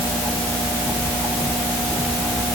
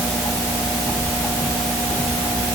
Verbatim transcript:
(no speech)